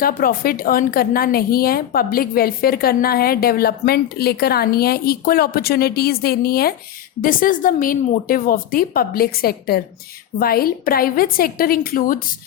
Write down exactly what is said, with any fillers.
का profit earn करना नहीं है, पब्लिक वेलफेयर करना है, डेवलपमेंट लेकर आनी है, इक्वल अपॉर्चुनिटीज़ देनी है. This is the main motive of the public sector. While private sector includes